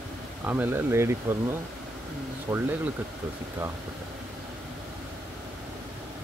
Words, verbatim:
ಆಮೇಲೆ ಲೇಡಿ ಫರ್ನು ಸೊಳ್ಳೆಗಳು ಕಚ್ಚುತ್ತವೆ ಸಿಕ್ಕಾಪಟ್ಟೆ.